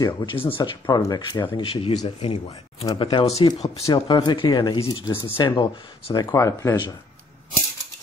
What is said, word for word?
seal, which isn't such a problem actually. I think you should use that anyway. Uh, but they will seal, seal perfectly, and they're easy to disassemble, so they're quite a pleasure.